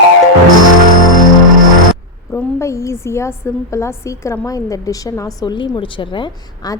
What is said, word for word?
ரொம்ப ஈஸியாக சிம்பிளாக சீக்கிரமாக இந்த டிஷ்ஷை நான் சொல்லி முடிச்சிடுறேன்.